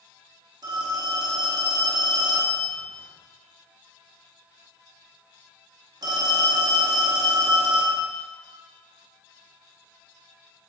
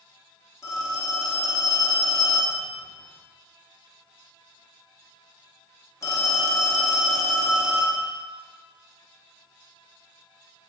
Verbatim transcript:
(no speech)